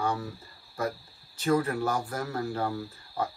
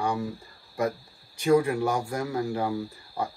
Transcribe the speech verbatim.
Um, but children love them, and um, I,